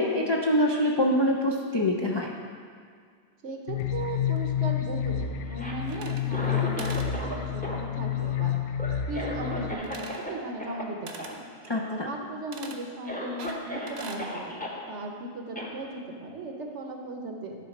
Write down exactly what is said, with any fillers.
এটার জন্য আসলে পরিমাণে প্রস্তুতি নিতে হয়। সেই ক্ষেত্রে পরিষ্কার বোতল, অন্যান্য থাকবে বা কিছু কম্পোস্ট এখানে জমা দিতে পারে। আচ্ছা। পাত্র যেমন যে সম্পূর্ণ তার দ্রুত যাতে পৌঁছাতে পারে, এতে ফলাফল যাতে